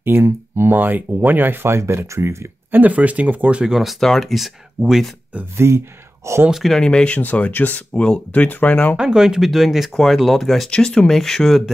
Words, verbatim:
in my One U I five beta tree review. And the first thing, of course, we're going to start is with the home screen animation. So I just will do it right now. I'm going to be doing this quite a lot, guys, just to make sure that